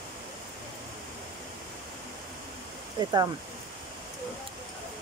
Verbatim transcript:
Это